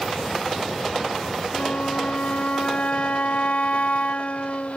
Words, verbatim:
(no speech)